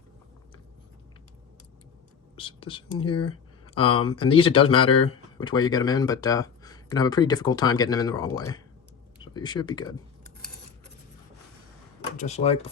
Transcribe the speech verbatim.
Set this in here. Um, and these, it does matter which way you get them in, but uh, you're going to have a pretty difficult time getting them in the wrong way. So you should be good. Just like